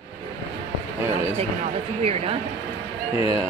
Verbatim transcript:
There it is. Taking off. That's weird, huh? Yeah.